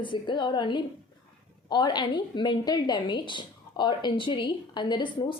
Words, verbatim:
physical or only or any mental damage or injury, and there is no